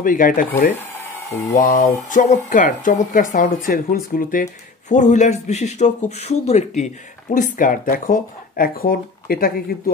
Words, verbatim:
এই গাড়িটা ঘোরে। ওয়াও, চমৎকার চমৎকার সাউন্ড হচ্ছে হুইলস গুলোতে। ফোর হুইলার্স বিশিষ্ট খুব সুন্দর একটি পুলিশ কার। দেখো এখন এটাকে কিন্তু